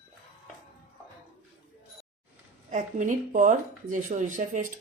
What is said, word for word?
এক মিনিট পর যে সরিষা পেস্ট